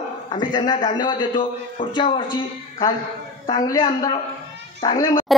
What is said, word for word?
आम्ही त्यांना धन्यवाद देतो। पुढच्या वर्षी खाल चांगले आमदार चांगले